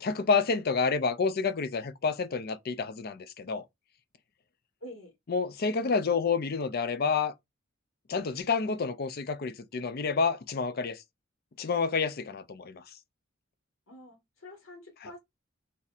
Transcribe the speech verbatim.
ひゃくパーセント があれば、降水確率は ひゃくパーセント になっていたはずなんですけど、ええ。もう正確な情報を見るのであれば、ちゃんと時間ごとの降水確率っていうのを見れば、一番わかりやす一番わかりやすいかなと思います。ああ、それは30パはい。ー